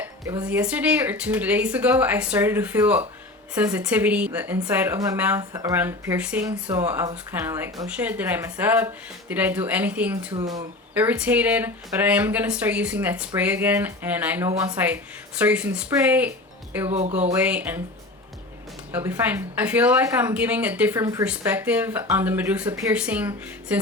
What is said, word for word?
It was yesterday or two days ago, I started to feel sensitivity the inside of my mouth around the piercing. So I was kind of like, oh shit, did I mess it up? Did I do anything to irritate it? But I am gonna start using that spray again, and I know once I start using the spray, it will go away and it'll be fine. I feel like I'm giving a different perspective on the Medusa piercing since